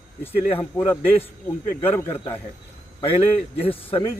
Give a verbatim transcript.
इसीलिए हम पूरा देश उन पे गर्व करता है। पहले जैसे समीज